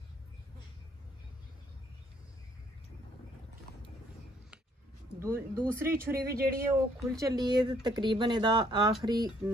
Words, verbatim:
दूसरी छुरी भी जिहड़ी है वो खुल चली है तकरीबन इहदा आखिरी